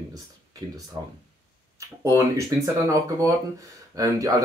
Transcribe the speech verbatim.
Kindestraum. Und ich bin es ja dann auch geworden. Ähm, die